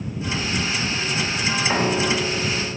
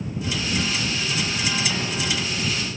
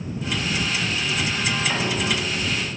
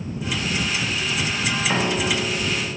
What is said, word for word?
(no speech)